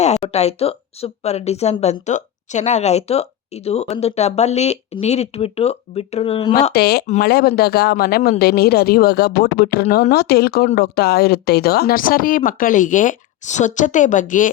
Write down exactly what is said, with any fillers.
ಆಯ್ತು, super design ಬಂತು, ಚೆನ್ನಾಗಾಯ್ತು. ಇದು ಒಂದು ಟಬ್ಬಲ್ಲಿ ನೀರ್ ಇಟ್ಬಿಟ್ಟು ಬಿಟ್ರು, ಮತ್ತೆ ಮಳೆ ಬಂದಾಗ ಮನೆ ಮುಂದೆ ನೀರ್ ಹರಿಯುವಾಗ ಬೋಟ್ ಬಿಟ್ರು ತೇಲ್ಕೊಂಡು ಹೋಗ್ತಾ ಇರುತ್ತೆ. ಇದು ನರ್ಸರಿ ಮಕ್ಕಳಿಗೆ ಸ್ವಚ್ಛತೆ ಬಗ್ಗೆ